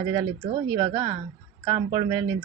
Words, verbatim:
ಮಧ್ಯದಲ್ಲಿತ್ತು. ಇವಾಗ ಕಾಂಪೌಂಡ್ ಮೇಲೆ ನಿಂತ್ಕೊಂಡು